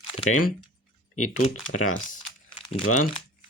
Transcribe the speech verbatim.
три. І тут раз, два,